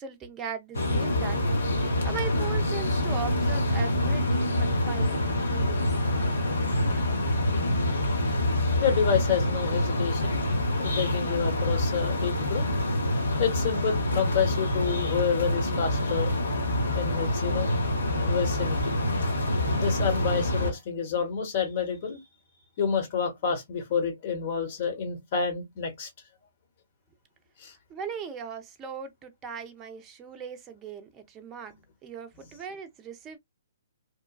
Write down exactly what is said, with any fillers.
tilting at the same time. Uh, My phone seems to observe everything but find feelings. Your device has no hesitation in taking you across uh, age group. It's simple, compares you to whoever is faster in its you know vicinity. This unbiased roasting is almost admirable. You must walk fast before it involves uh, infant next. When I uh, slowed to tie my shoelace again, it remarked, "Your footwear is received